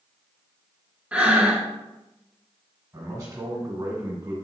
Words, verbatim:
I must go on to writing good